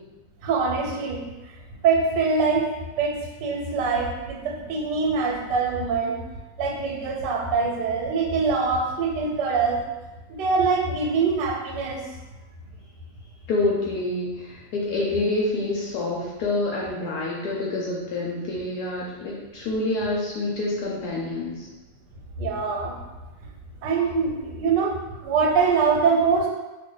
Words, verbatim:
Honestly, pets feel like pets feels life with a teeny magical moment, like little surprises, little laughs, little cuddles. They are like giving happiness. Totally. Like every day feels softer and brighter because of them. They are like truly our sweetest companions. Yeah. And you know what I love the most?